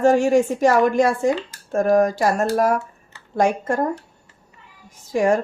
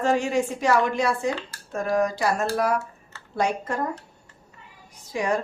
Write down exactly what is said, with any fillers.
जर ही रेसिपी आवडली असेल तर चॅनलला लाईक करा, शेअर